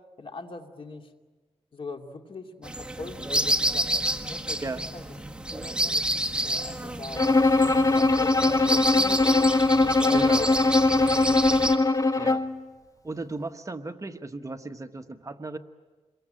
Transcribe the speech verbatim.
den Ansatz, den ich sogar wirklich mal verfolgen werde. Ja. Ja. Oder du machst dann wirklich, also du hast ja gesagt, du hast eine Partnerin,